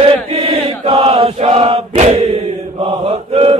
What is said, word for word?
बेटी का शब्बीर बहुत